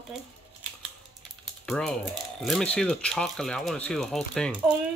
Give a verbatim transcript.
Bro, let me see the chocolate. I want to see the whole thing. Oh.